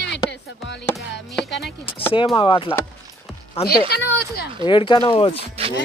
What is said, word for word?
Same అట్లా అంతే, ఏడికైనా పోవచ్చు.